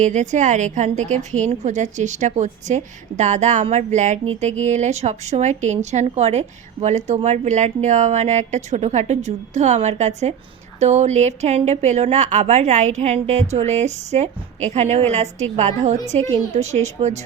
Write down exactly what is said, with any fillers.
বেঁধেছে আর এখান থেকে ভেন খোঁজার চেষ্টা করছে। দাদা আমার ব্লাড নিতে গেলে সব সময় টেনশন করে, বলে তোমার ব্লাড নেওয়া মানে একটা ছোটোখাটো যুদ্ধ আমার কাছে। তো লেফট হ্যান্ডে পেলো না, আবার রাইট হ্যান্ডে চলে এসছে, এখানেও ইলাস্টিক বাঁধা হচ্ছে, কিন্তু শেষ পর্যন্ত